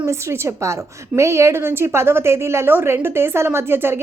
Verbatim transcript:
Mystery చెప్పారు. మే ఏడు నుంచి పదవ తేదీలలో రెండు దేశాల మధ్య జరిగే